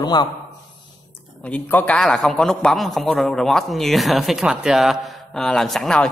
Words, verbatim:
đúng không? Có cái là không có nút bấm, không có remote như mấy cái mạch uh, làm sẵn thôi.